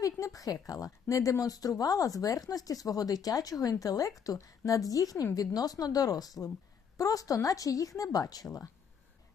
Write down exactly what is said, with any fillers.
навіть не пхекала, не демонструвала зверхності свого дитячого інтелекту над їхнім відносно дорослим. Просто наче їх не бачила.